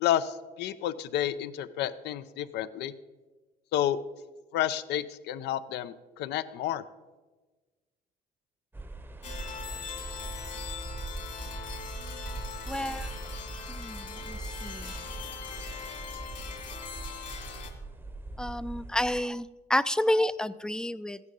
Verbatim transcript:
Plus, people today interpret things differently, so fresh takes can help them connect more. Well, hmm, let me see. Um, I actually agree with